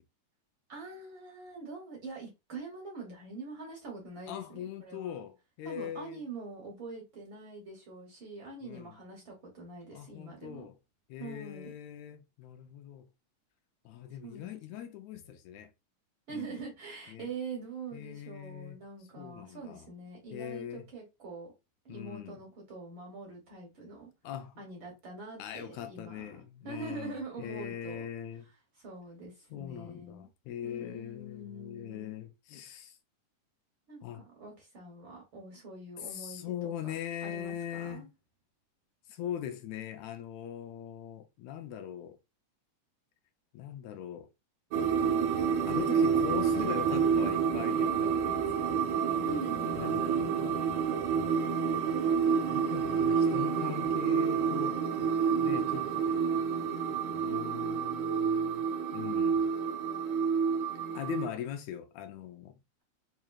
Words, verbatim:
あー、どう、いや、一回もでも誰にも話したことないあ、ですね、こ本れは。当。へ多分、兄え。も覚えてないでしょうし、兄にもうん。話したことないであ、す、本今でも。当。へはい。え。なるほど。あ、でも意外、そうなんです。意外と覚えてたりしてね。うん。ね。えー、どへうでしょう。え。なんそうか、そうですなんだ。ね。へ意外とえ。結構う妹のん。ことを守るタイプのあ、兄だったなっあ、よてかったね。今 うん。へ思うと、え。そうですそうなんだ。ね。へうーん。え。なんか、あ、脇さんは、お、そういう思い出とそうかありますか？ね。そうですね。あのーなんだろう。なんだろう。あの時こうすればよかったはいっぱい浮かぶんですけど、うん。なんだろうな。特にまあ人の関係と、ね、ちょっとですね。かな。うん。あ、でもありますよ。あの、